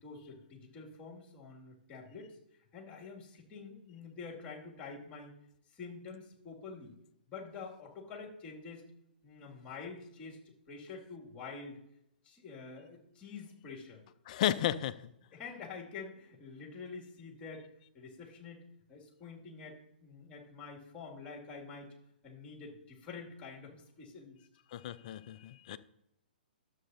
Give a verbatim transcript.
those digital forms on tablets, and I am sitting mm, there trying to type my symptoms properly, but the autocorrect changes mm, mild chest pressure to wild ch- uh, cheese pressure. And I can literally see that receptionist uh, squinting at mm, at my form like I might uh, need a different kind of specialist.